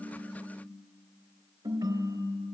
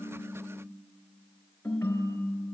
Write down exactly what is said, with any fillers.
(no speech)